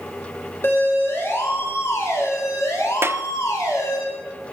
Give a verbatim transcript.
(no speech)